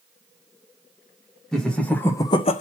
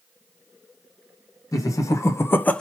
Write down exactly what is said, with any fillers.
(no speech)